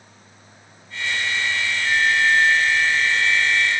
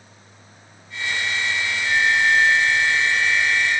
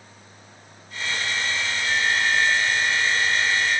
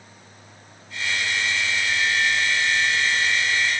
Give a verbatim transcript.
(no speech)